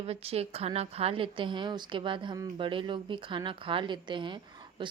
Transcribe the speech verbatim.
बच्चे खाना खा लेते हैं, उसके बाद हम बड़े लोग भी खाना खा लेते हैं।